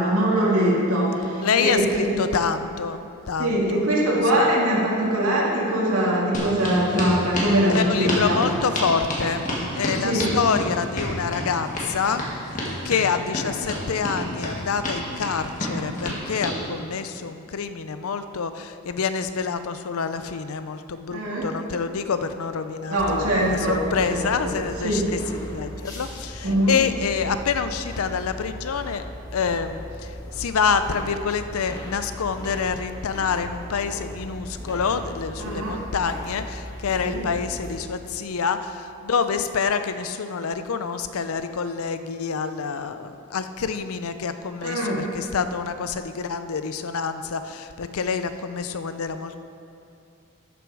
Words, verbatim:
Non l'ho detto. Lei ha scritto tanto, tanto. Sì, questo qua in particolare di cosa, di cosa tratta? È un libro molto forte, è la sì. storia di una ragazza che a diciassette anni è andata in carcere perché ha commesso un crimine molto, e viene svelato solo alla fine, è molto brutto, non te lo dico per non rovinarti no, certo. la sorpresa se ne decidessi di leggerlo, mm. e eh, appena uscita dalla prigione eh, si va, tra virgolette, nascondere e rintanare in un paese minuscolo delle, sulle montagne, che era il paese di sua zia, dove spera che nessuno la riconosca e la ricolleghi al, al crimine che ha commesso, perché è stata una cosa di grande risonanza, perché lei l'ha commesso quando era molto